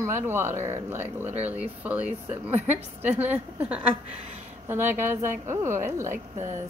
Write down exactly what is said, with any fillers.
mud water, like literally fully submersed in it. And that guy's like, oh, I like this.